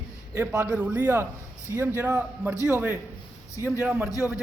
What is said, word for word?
ਇਹ ਪੱਗ ਰੋਲੀ ਆ। ਸੀਐਮ ਜਿਹੜਾ ਮਰਜ਼ੀ ਹੋਵੇ ਸੀਐਮ ਜਿਹੜਾ ਮਰਜ਼ੀ ਹੋਵੇ